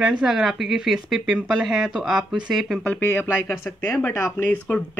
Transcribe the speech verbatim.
friends, अगर आपके face पे पिंपल है तो आप इसे पिंपल पे अप्लाई कर सकते हैं, बट आपने इसको